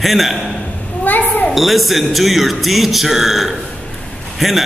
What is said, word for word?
هنا listen. Listen to your teacher. هنا